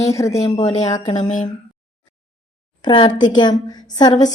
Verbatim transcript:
ഹൃദയം പോലെ ആക്കണമേ. പ്രാർത്ഥിക്കാം. സർവ